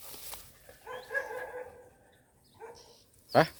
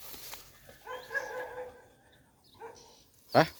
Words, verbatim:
ไป